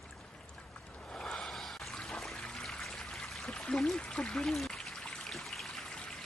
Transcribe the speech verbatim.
ขุดหลุมขุดดิน